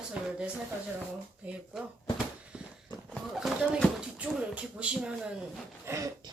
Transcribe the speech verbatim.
그래서 열네 살까지라고 되어 있고요. 어, 간단하게 뭐 뒤쪽을 이렇게 보시면은